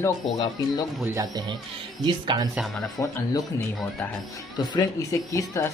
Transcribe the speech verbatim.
Unlock होगा, pin lock भूल जाते हैं, जिस कारण से हमारा फ़ोन अनलॉक नहीं होता है। तो फ्रेंड इसे किस तरह